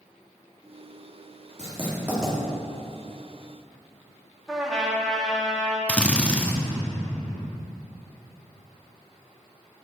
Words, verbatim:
(no speech)